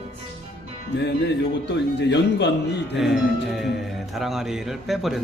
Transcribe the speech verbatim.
네네, 요것도 이제 연관이 되는 네, 제품. 네, 다랑아리를 빼버렸.